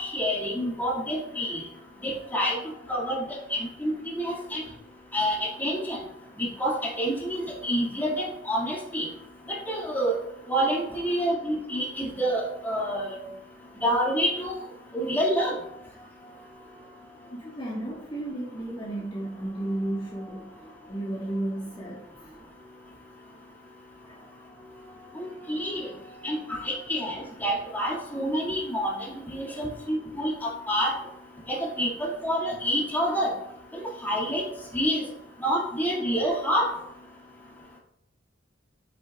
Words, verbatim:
sharing what they feel. They try to cover the emptiness and uh, attention because attention is easier than honesty. But uh, voluntarily is the uh, doorway to real love. You cannot feel deeply connected until you show your real self. Okay, and I guess that why so many modern relationships pull apart like the people follow each other with highlight reels, not their real heart.